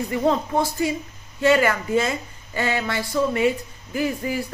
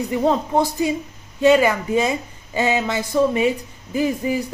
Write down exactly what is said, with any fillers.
is the one posting here and there, uh, my soulmate, this is